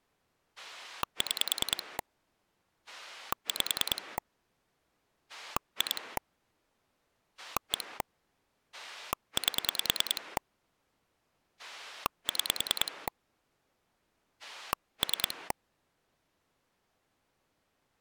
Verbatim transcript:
(no speech)